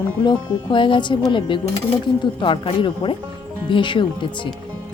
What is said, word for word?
বেগুনগুলো কুক হয়ে গেছে বলে বেগুনগুলো কিন্তু তরকারির ওপরে ভেসে উঠেছে।